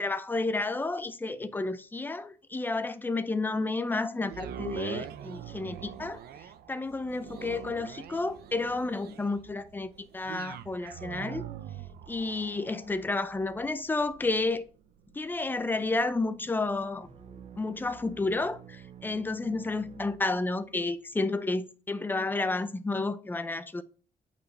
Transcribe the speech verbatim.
trabajo de grado hice ecología y ahora estoy metiéndome más en la parte de eh, genética, también con un enfoque ecológico, pero me gusta mucho la genética poblacional y estoy trabajando con eso, que tiene en realidad mucho, mucho a futuro, entonces no es algo estancado, ¿no? Que siento que siempre va a haber avances nuevos que van a ayudar.